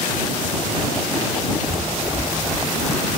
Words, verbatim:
(no speech)